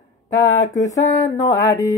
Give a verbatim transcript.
たくさんのあり